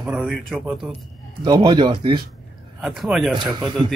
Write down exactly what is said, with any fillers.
brazil csapatot. De a magyart is. Hát a magyar csapatot